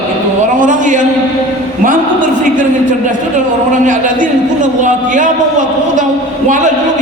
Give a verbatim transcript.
Itu orang-orang yang mampu berpikir dengan cerdas itu adalah orang-orang yang alladzina yadhkuruna Allaha qiyaman wa qu'udan wa 'ala